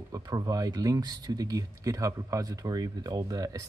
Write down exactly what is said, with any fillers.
provide links to the GitHub repository with all the